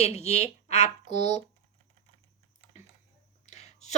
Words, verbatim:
के लिए आपको